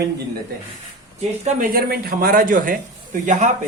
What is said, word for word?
गिन लेते हैं। चेस्ट का मेजरमेंट हमारा जो है, तो यहाँ पे